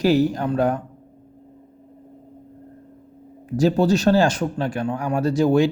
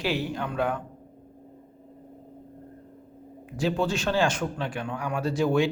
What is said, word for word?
কেই আমরা যে পজিশনে আসুক না কেন আমাদের যে ওয়েট